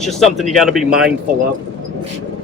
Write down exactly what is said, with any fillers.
Just something you got to be mindful of.